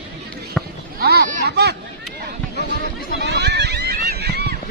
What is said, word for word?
Ah, dapat.